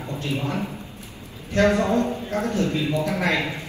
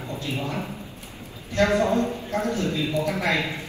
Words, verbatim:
học trì hoãn. Theo dõi các cái thời kỳ khó khăn này